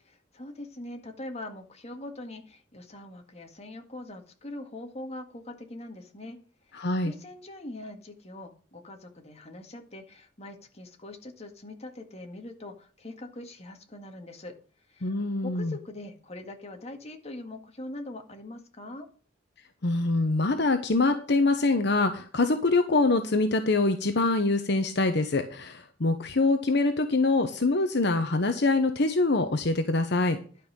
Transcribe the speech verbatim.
そうですね。例えば目標ごとに予算枠や専用口座を作る方法が効果的なんですね。優はい。先順位や時期をご家族で話し合って、毎月少しずつ積み立ててみると計画しやすくなるんです。うーご家ん。族でこれだけは大事という目標などはありますか？うーん、まだ決まっていませんが、家族旅行の積み立てを一番優先したいです。目標を決める時のスムーズな話し合いの手順を教えてください。